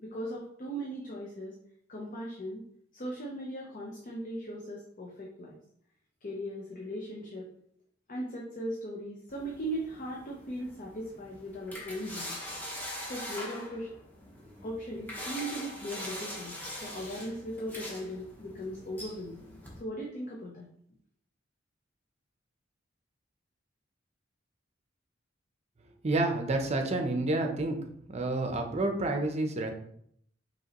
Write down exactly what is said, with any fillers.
Because of too many choices, compassion, social media constantly shows us perfect lives, careers, relationship, and success stories, so making it hard to feel satisfied with our own life. So clear op- options need to be clear decisions. So awareness without a guidance becomes overwhelming. So what do you think about that? Yeah, that's such an Indian thing. Uh, abroad privacy is